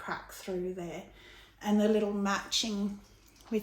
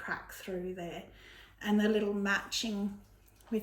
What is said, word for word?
crack through there. And the little matching with